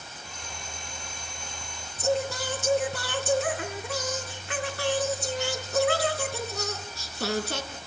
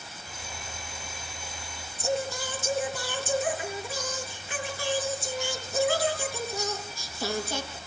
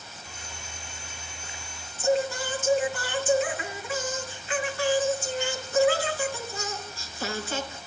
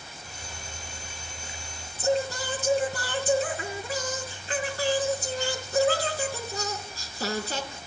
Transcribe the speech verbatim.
Jingle bell, jingle bell, jingle all the way. Oh, what fun it is to ride in a one-horse open sleigh. Santa